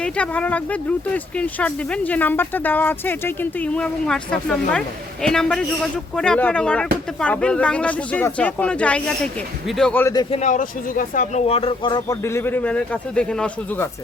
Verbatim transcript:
এইটা ভালো লাগবে দ্রুত স্ক্রিনশট দিবেন। যে নাম্বারটা দেওয়া আছে এটাই কিন্তু ইমো এবং হোয়াটসঅ্যাপ নাম্বার। এই নাম্বারে যোগাযোগ করে আপনারা অর্ডার করতে পারবেন বাংলাদেশের যে কোনো জায়গা থেকে। ভিডিও কলে দেখে নেওয়ার সুযোগ আছে, আপনি অর্ডার করার পর ডেলিভারি ম্যানের কাছে দেখে নেওয়ার সুযোগ আছে।